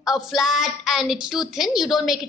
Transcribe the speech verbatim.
a flat and it's too thin, you don't make it